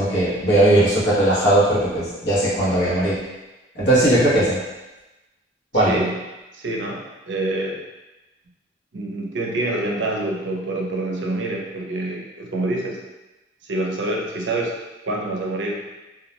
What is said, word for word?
que veo ir súper relajado porque pues ya sé cuándo voy a morir. Entonces sí, yo creo que sí. ¿Cuál? Sí, sí, ¿no? Eh, mm, tiene, tiene las ventajas de- por, por, por donde se lo mire, porque, pues, como dices, si vas a saber, si sabes cuándo vas a morir,